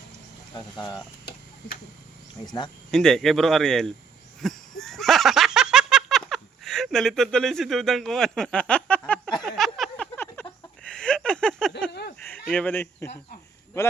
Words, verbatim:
Sa sa ayos na? Hindi, kay Bro Ariel. Nalito tuloy si Dudang kung ano. Sige, pwede. Wala.